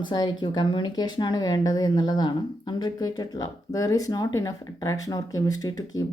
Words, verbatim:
സംസാരിക്കൂ, കമ്മ്യൂണിക്കേഷനാണ് വേണ്ടത് എന്നുള്ളതാണ്. അൺറിക്വൈറ്റഡ് love. There is not enough attraction or chemistry to keep